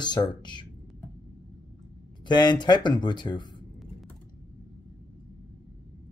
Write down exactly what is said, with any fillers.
search. Then type in Bluetooth.